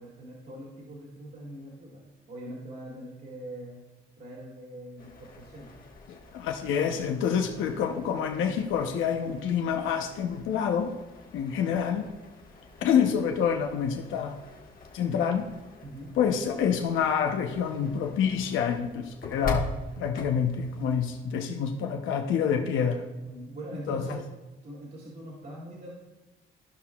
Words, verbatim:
puedes tener todos los tipos de frutas en miniatura. Obviamente vas a tener que traer de importación. Así es, entonces como, como en México sí hay un clima más templado en general, sobre todo en la meseta central, pues es una región propicia y pues queda prácticamente, como decimos por acá, a tiro de piedra. Bueno, entonces, entonces tú no estabas muy de,